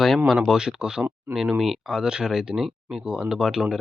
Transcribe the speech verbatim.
స్వయం మన భవిష్యత్తు కోసం నేను మీ ఆదర్శ రైతుని. మీకు అందుబాటులో ఉండే